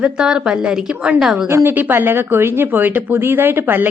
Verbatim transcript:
ഇരുപത്തി ആറ് പല്ലായിരിക്കും ഉണ്ടാവുക. എന്നിട്ട് ഈ പല്ലൊക്കെ കൊഴിഞ്ഞു പോയിട്ട് പുതിയതായിട്ട് പല്ല